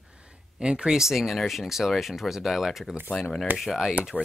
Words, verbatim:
increasing inertia and acceleration towards the dielectric of the plane of inertia, that is towards